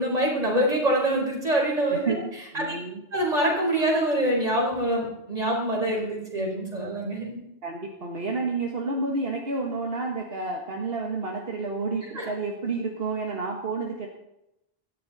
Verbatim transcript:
இந்த மாரி இப்ப நம்மளுக்கே குழந்தை வந்துருச்சு அப்டின்னும்போது, அது ம். அது மறக்க முடியாத ஒரு ஞாபகம் ஞாபகமா தான் இருந்துச்சு அப்டின்னு சொல்லலாங்க. கண்டிப்பாங்க. ஏன்னா நீங்க சொல்லும்போது எனக்கே ஒண்ணு ஒண்ணா அந்த க கண்ல வந்து மனத்திரையில ஓடிட்டு இருக்கு. அது எப்படி இருக்கும்? ஏன்னா நான் போனது கிடை